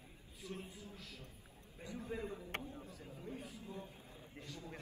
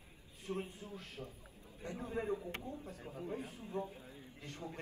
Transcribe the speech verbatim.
sur une souche, un nouvel concours, parce qu'on a pas eu souvent des